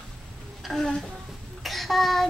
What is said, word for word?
Uh, cause